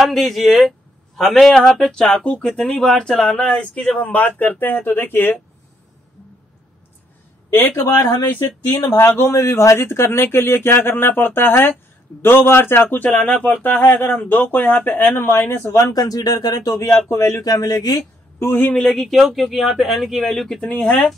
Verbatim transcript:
ध्यान दीजिए हमें यहाँ पे चाकू कितनी बार चलाना है इसकी जब हम बात करते हैं तो देखिए एक बार हमें इसे तीन भागों में विभाजित करने के लिए क्या करना पड़ता है, दो बार चाकू चलाना पड़ता है। अगर हम दो को यहाँ पे n माइनस वन कंसिडर करें तो भी आपको वैल्यू क्या मिलेगी, टू ही मिलेगी। क्यों? क्योंकि यहाँ पे n की वैल्यू कितनी है,